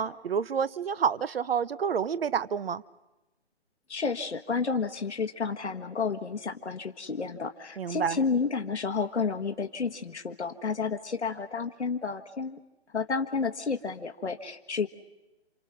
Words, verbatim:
比如说心情好的时候就更容易被打动吗？确实，观众的情绪状态能够影响观剧体验的。明白。心情敏感的时候更容易被剧情触动，大家的期待和当天的天和当天的气氛也会去